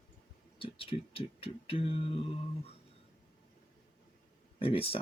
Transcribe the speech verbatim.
Do, do, do, do, do. Maybe it's down.